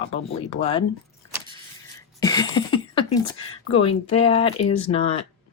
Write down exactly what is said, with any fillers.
probably blood. And going, that is not